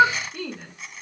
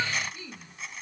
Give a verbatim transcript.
Jesus